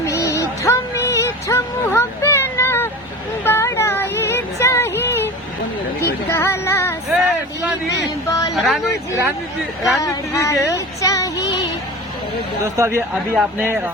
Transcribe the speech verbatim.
मीठा मीठा मुँह पे ना बड़ाई चाहिए कि काला साड़ी में बोला मुझे चाहिए। दोस्तों अभी अभी आपने